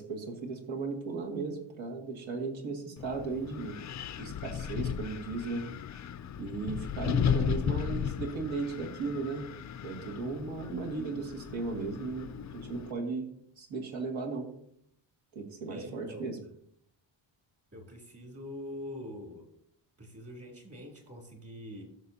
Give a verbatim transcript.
As coisas são feitas para manipular mesmo, para deixar a gente nesse estado aí de, de escassez, como dizem, e ficar cada vez mais dependente daquilo, né? É tudo uma armadilha do sistema mesmo, a gente não pode se deixar levar, não. Tem que ser mais É, forte então, mesmo. eu preciso, preciso urgentemente conseguir